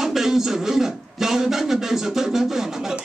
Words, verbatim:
備成會嘅，又跟人哋實際工作能力。